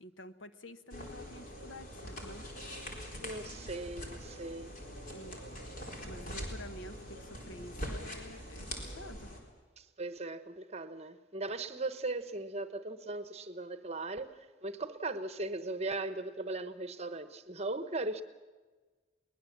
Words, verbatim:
Então pode ser isso também que ela tem dificuldade, não? Eu sei, eu sei. Mas o doutoramento tem que sofrer isso. É complicado. Pois é, é complicado, né? Ainda mais que você, assim, já está tantos anos estudando aquela área. Muito complicado você resolver, ah, ainda vou trabalhar num restaurante. Não, cara.